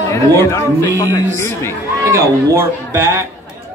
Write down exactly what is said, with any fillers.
Warped knees. They got warped back.